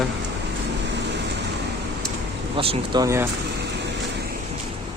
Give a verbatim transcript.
w Waszyngtonie.